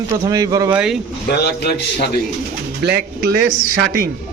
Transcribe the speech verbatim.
প্রথমেই বড় ভাই ব্ল্যাকলেস শার্টিং ব্ল্যাকলেস শার্টিং